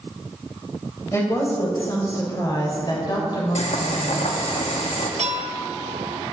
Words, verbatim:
It was with some surprise that Doctor Martin arrived.